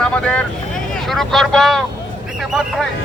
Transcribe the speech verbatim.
আমাদের শুরু করব ইতিমধ্যেই